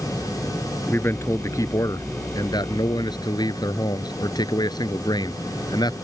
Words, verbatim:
we've been told to keep order and that no one is to leave their homes or take away a single grain. And that